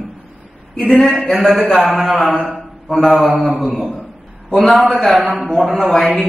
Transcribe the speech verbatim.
ഇതിന് എന്തൊക്കെ കാരണങ്ങളാണ് ഉണ്ടാവുക എന്ന് നമുക്ക് നോക്കാം. ഒന്നാമത്തെ കാരണം മോട്ടറിന്റെ വൈൻഡിങ്